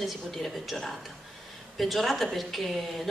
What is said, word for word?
si può dire peggiorata. Peggiorata perché